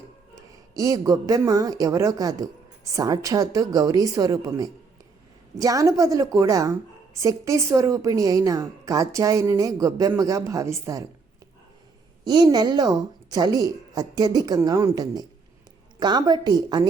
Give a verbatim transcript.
ఈ గొబ్బెమ్మ ఎవరో కాదు, సాక్షాత్తు గౌరీ స్వరూపమే. జానపదులు కూడా శక్తి స్వరూపిణి అయిన కాత్యాయనినే గొబ్బెమ్మగా భావిస్తారు. ఈ నెలలో చలి అత్యధికంగా ఉంటుంది కాబట్టి అనే